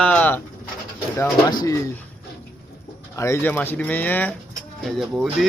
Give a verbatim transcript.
এটা মাসি, আর এই যে মাসির মেয়ে, এই যে বৌদি।